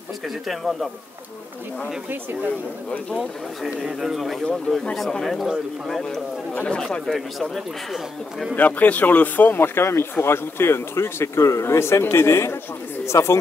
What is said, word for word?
Parce qu'elles étaient invendables. Oui, c'est pas bon. C'est dans un rayon de huit cents mètres, huit cents mètres. Et après, sur le fond, moi, quand même, il faut rajouter un truc, c'est que le S M T D, ça fonctionne.